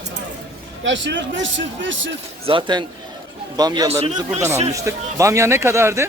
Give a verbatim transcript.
Yaşlılık beş yüz beş yüz. Zaten bamyalarımızı buradan almıştık. Bamya ne kadardı?